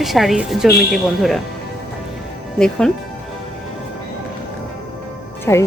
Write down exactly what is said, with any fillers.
শাড়ির জ্যামিতি বন্ধুরা, দেখুন শাড়ির